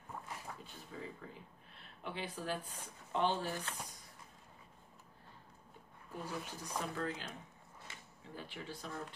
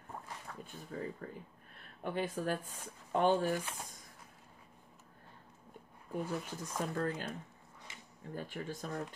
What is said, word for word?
which is very pretty. Okay, so that's all this goes up to December again. And that's your December